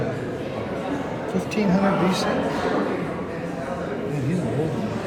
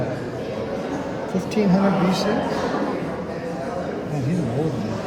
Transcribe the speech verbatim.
fifteen hundred B C? Oh, he's old.